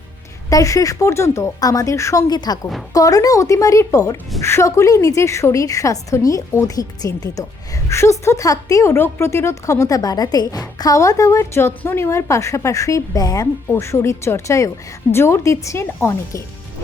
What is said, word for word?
তাই শেষ পর্যন্ত আমাদের সঙ্গে থাকুন। করোনা অতিমারির পর সকলেই নিজের শরীর স্বাস্থ্য নিয়ে অধিক চিন্তিত। সুস্থ থাকতে ও রোগ প্রতিরোধ ক্ষমতা বাড়াতে খাওয়া দাওয়ার যত্ন নেওয়ার পাশাপাশি ব্যায়াম ও শরীরচর্চায়ও জোর দিচ্ছেন অনেকে।